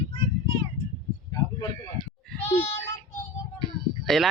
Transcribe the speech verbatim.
ఇలా